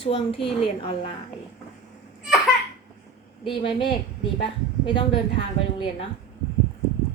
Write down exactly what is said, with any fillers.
ช่วงที่เรียนออนไลน์ดีไหมเมฆดีปะไม่ต้องเดินทางไปโรงเรียนเนาะ